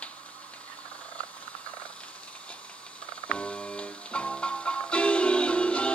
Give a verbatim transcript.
(no speech)